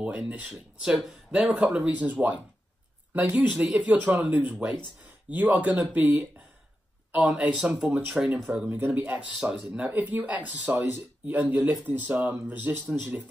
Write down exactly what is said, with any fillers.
initially. So there are a couple of reasons why. Now, usually if you're trying to lose weight, you are going to be on a some form of training program. You're going to be exercising. Now, if you exercise and you're lifting some resistance, you're lifting